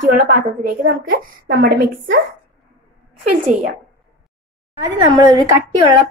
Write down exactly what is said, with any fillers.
ബാക്കിയുള്ള പാത്രത്തിലേക്ക് നമുക്ക് നമ്മുടെ മിക്സ് ഫിൽ ചെയ്യാം. ആദ്യം നമ്മൾ ഒരു കട്ടിയുള്ള